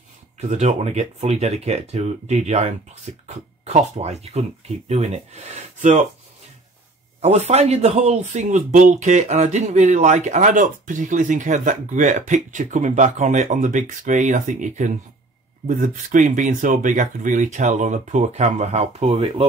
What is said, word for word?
because I don't want to get fully dedicated to D J I, and plus it, cost-wise you couldn't keep doing it. So I was finding the whole thing was bulky and I didn't really like it, and I don't particularly think I had that great a picture coming back on it on the big screen. I think you can, with the screen being so big, I could really tell on a poor camera how poor it looked.